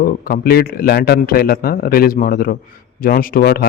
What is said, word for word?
complete lantern ಟ್ರೈಲರ್ನ release ಮಾಡಿದ್ರು John Stuart